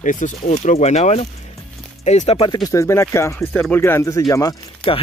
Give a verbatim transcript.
Esto es otro guanábano. Esta parte que ustedes ven acá, este árbol grande, se llama caja